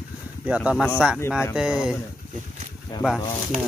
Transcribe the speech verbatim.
giờ toàn mặt sạc này tê bà